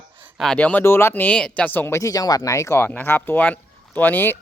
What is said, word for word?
อ่าเดี๋ยวมาดูล็อตนี้จะส่งไปที่จังหวัดไหนก่อนนะครับตัวตัวนี้